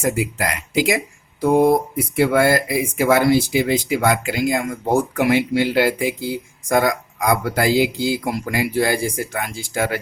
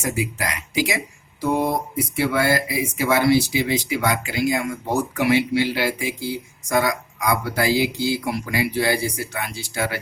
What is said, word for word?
से दिखता है। ठीक है, तो इसके बारे इसके बारे में स्टेप बाय स्टेप बात करेंगे। हमें बहुत कमेंट मिल रहे थे कि सर आप बताइए कि कंपोनेंट जो है जैसे ट्रांजिस्टर